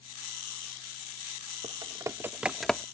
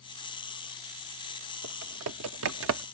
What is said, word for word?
(no speech)